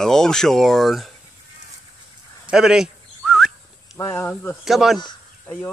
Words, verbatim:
Hello, Shorn. Ebony. My arms are full. Come on. Are you